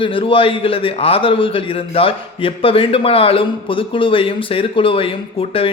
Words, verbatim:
நிர்வாகிகளது ஆதரவுகள் இருந்தால் எப்ப வேண்டுமானாலும் பொதுக்குழுவையும் செயற்குழுவையும் கூட்ட